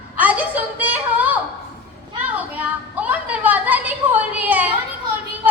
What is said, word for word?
आज सुनते हो? क्या हो गया? उमर दरवाजा नहीं खोल रही है। क्यों नहीं खोल रही?